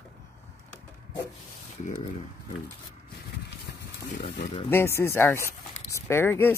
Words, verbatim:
This is our asparagus.